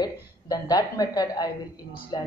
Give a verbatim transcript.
then that method I will initialize.